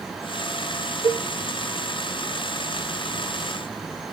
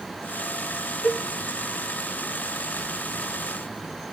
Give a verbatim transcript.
(no speech)